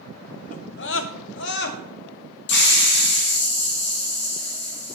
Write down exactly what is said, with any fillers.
(no speech)